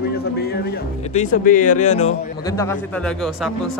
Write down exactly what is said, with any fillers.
Ito yung sa Bay Area, no? Maganda kasi talaga, oh, saktong